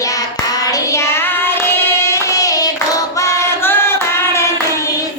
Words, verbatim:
કાળિયા રે ગોપાલ ગોવાળ નહીં